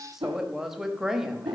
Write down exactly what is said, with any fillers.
So it was with Graham.